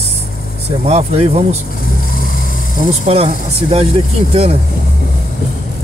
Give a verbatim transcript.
Semáforo aí, vamos, vamos para a cidade de Quintana.